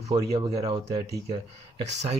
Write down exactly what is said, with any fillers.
euphoria वगैरह होता है, ठीक है, एक्साइट